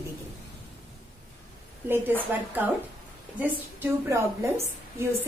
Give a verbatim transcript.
Let us work out just two problems using